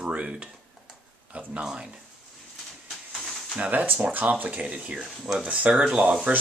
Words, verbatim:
root of nine. Now that's more complicated here. Well, the third log, first